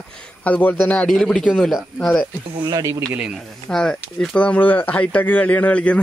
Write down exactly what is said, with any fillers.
അതുപോലെ തന്നെ അടിയിൽ പിടിക്കൊന്നുമില്ല. അതെ, ഫുൾ അടി പിടിക്കലേ. അതെ, ഇപ്പൊ നമ്മള് ഹൈടെക് കളിയാണ് കളിക്കുന്നത്.